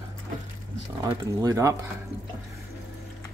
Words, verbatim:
So I'll open the lid up.